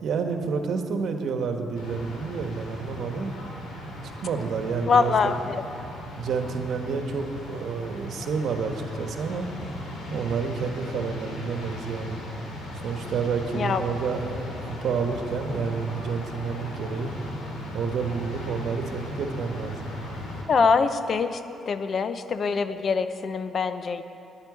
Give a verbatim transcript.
Yani protesto mu ediyorlardı birilerini bilmiyorum ben anlamadım ama çıkmadılar yani biraz da Vallahi centilmenliğe çok e, sığmadı açıkçası ama onların kendi kararları bilemeyiz yani. Sonuçta rakibin ya orada kupa alırken yani centilmenlik gereği orada bulunup onları tebrik etmem lazım. ya hiç de hiç de bile hiç de böyle bir gereksinim bence